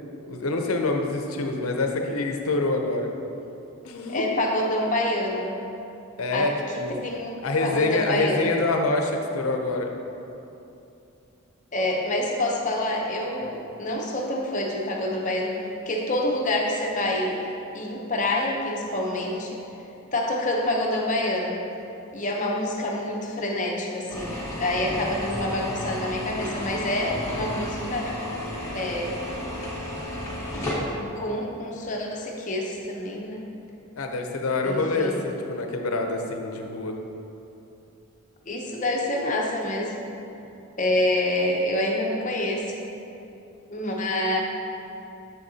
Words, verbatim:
Eu não sei o nome dos estilos, mas essa que estourou agora. É Pagodão Baiano. Acho É, que tem a resenha, Pagodão a resenha Baiano. da Rocha que estourou agora. É, mas posso falar, eu não sou tão fã de Pagodão Baiano, porque todo lugar que você vai, e em praia principalmente, tá tocando Pagodão Baiano. E é uma música muito frenética, assim. Aí acaba dando uma bagunçada na minha cabeça, mas é uma música é, com um sorocasequês também, né? Ah, deve ser da hora o rolê, assim, Enfim, tipo, na quebrada, assim, de rua. isso deve ser massa mesmo. É, eu ainda não conheço, mas